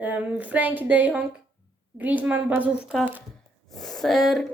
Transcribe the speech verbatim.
Frankie de Jong, Griezmann, bazówka, Ser,